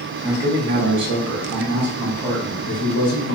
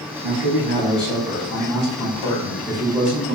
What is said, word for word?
After we had our supper, I asked my partner if he wasn't